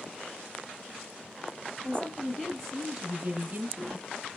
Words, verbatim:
And something did seem to be getting into it.